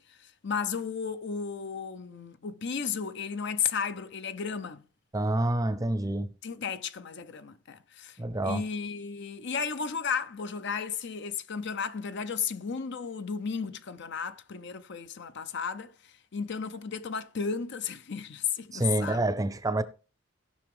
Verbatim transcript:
Mas o, o, o piso, ele não é de saibro, ele é grama. Ah, entendi. Sintética, mas é grama. É. Legal. E, e aí eu vou jogar, vou jogar esse, esse campeonato. Na verdade, é o segundo domingo de campeonato. O primeiro foi semana passada. Então eu não vou poder tomar tanta cerveja assim no Sim, é, sábado. tem que ficar mais.